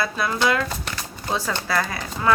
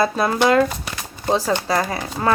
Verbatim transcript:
सात नंबर हो सकता है।